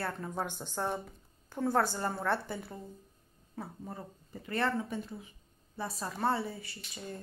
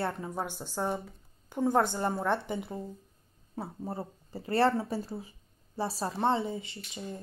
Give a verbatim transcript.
iarnă varză, să pun varză la murat pentru, na, mă rog, pentru iarnă, pentru la sarmale și ce